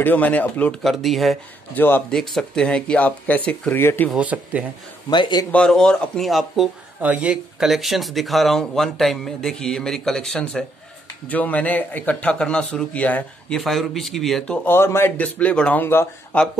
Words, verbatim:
Video मैंने upload कर दी है जो आप देख सकते हैं कि आप कैसे क्रिएटिव हो सकते हैं। मैं एक बार और अपनी आपको ये कलेक्शंस दिखा रहा हूँ वन टाइम में। देखिए ये मेरी कलेक्शंस है जो मैंने इकट्ठा करना शुरू किया है। ये फाइव रुपीज की भी है तो और मैं डिस्प्ले बढ़ाऊंगा आपको